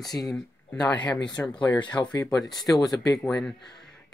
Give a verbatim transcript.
see not having certain players healthy, but it still was a big win.